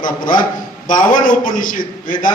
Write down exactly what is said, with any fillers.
बावन उपनिषद वेदा